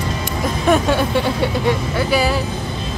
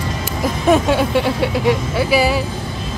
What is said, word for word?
Okay.